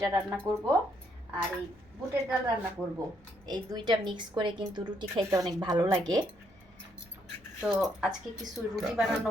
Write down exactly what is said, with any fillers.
এটা রান্না করব আর এই বুটের ডাল রান্না করব। এই দুইটা মিক্স করে কিন্তু রুটি খাইতে অনেক ভালো লাগে। তো আজকে কিছু রুটি বানানো